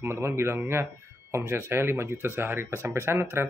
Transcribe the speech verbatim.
teman-teman bilangnya omset saya lima juta sehari. Pas sampai sana ternyata